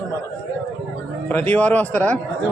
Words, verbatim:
ప్రతి వారం వస్తారా?